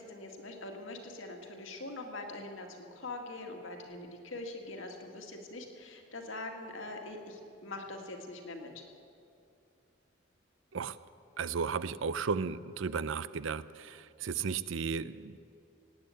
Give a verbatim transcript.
denn jetzt möchtest, aber du möchtest ja natürlich schon noch weiterhin da zum Chor gehen und weiterhin in die Kirche gehen. Also du wirst jetzt nicht da sagen, äh, ich mache das jetzt nicht mehr mit. Ach, also habe ich auch schon drüber nachgedacht. Ist jetzt nicht die